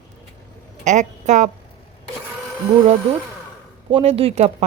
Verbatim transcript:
এক কাপ গুঁড়া দুধ, পৌনে দুই কাপ